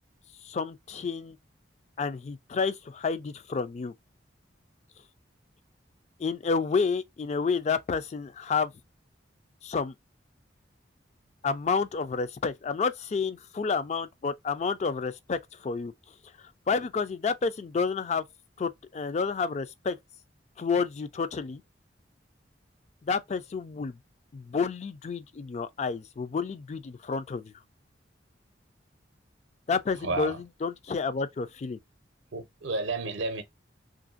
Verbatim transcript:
something and he tries to hide it from you, in a way in a way that person have some amount of respect. I'm not saying full amount, but amount of respect for you. Why? Because if that person doesn't have tot- uh, doesn't have respect towards you totally, that person will boldly do it in your eyes, will boldly do it in front of you. That person Wow. doesn't don't care about your feeling. Well, let me let me